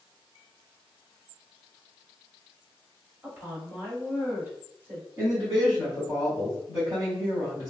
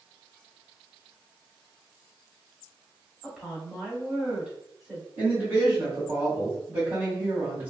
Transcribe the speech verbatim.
"Upon my word," said In the division of the bauble, the cunning Huron